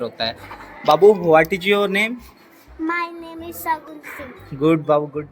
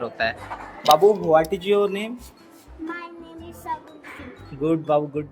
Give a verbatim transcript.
होता है। बाबू, what is your name? My name is सगुन सिंह। गुड बाबू, गुड।